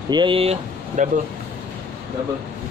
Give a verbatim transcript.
Iya iya iya, double, double.